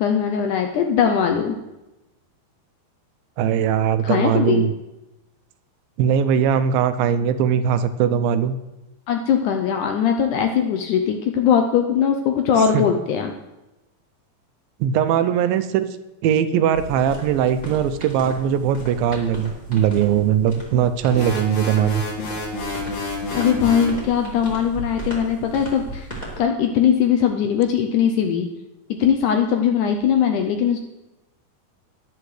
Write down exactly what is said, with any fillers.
कल मैंने बनाए थे दम आलू। अरे यार दम खाए आलू। कभी? नहीं भैया, हम कहाँ खाएंगे, तुम ही खा सकते हो दम आलू। और चुप कर यार, मैं तो ऐसे ही पूछ रही थी क्योंकि बहुत लोग ना उसको कुछ और बोलते हैं। दम आलू मैंने सिर्फ एक ही बार खाया अपनी लाइफ में, और उसके बाद मुझे बहुत बेकार लग, लगे वो, मतलब इतना अच्छा नहीं लगे मुझे दम आलू। अरे भाई क्या दम आलू बनाए थे मैंने, पता है सब। कल इतनी सी भी सब्जी नहीं बची, इतनी सी भी। इतनी सारी सब्जी बनाई थी ना मैंने, लेकिन उस